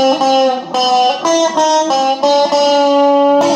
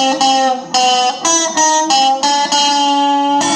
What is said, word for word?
(no speech)